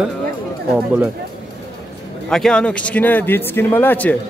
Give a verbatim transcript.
Hop, bo'ladi. Aka, ana kichkina detskiy nimalar-chi?